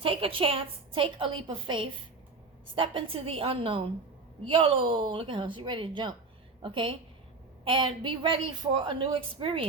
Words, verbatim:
Take a chance. Take a leap of faith. Step into the unknown. YOLO. Look at her. She's ready to jump. Okay? And be ready for a new experience.